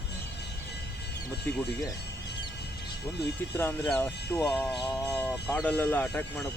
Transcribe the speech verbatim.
ಮತ್ತಿಗೂಡಿಗೆ ಒಂದು ವಿಚಿತ್ರ ಅಂದರೆ ಅಷ್ಟು ಕಾಡಲ್ಲೆಲ್ಲ ಅಟ್ಯಾಕ್ ಮಾಡೋ